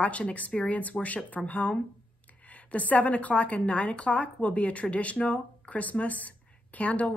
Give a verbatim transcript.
watch and experience worship from home. The seven o'clock and nine o'clock will be a traditional Christmas candle